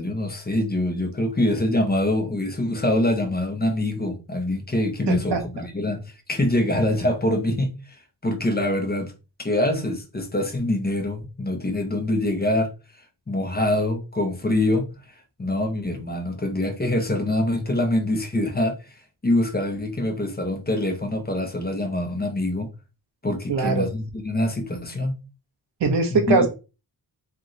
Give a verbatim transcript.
Yo no sé, yo, yo creo que hubiese llamado, hubiese usado la llamada de un amigo, alguien que, que me socorriera, que llegara ya por mí, porque la verdad, ¿qué haces? Estás sin dinero, no tienes dónde llegar, mojado, con frío. No, mi hermano, tendría que ejercer nuevamente la mendicidad y buscar a alguien que me prestara un teléfono para hacer la llamada a un amigo, porque ¿qué vas a Claro. hacer en una situación? En este caso,